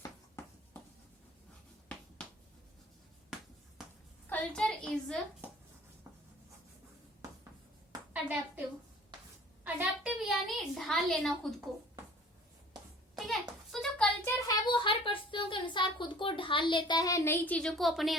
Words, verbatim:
Culture is adaptive. Adaptive यानी ढाल लेना खुद को, ठीक है। तो जो कल्चर है वो हर परिस्थितियों के अनुसार खुद को ढाल लेता है, नई चीजों को अपने